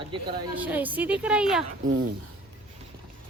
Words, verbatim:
ਅੱਜ ਕਰਾਈ ਅੱਛਾ ਏਸੀ ਦੀ ਕਰਾਈ ਆ ਹੂੰ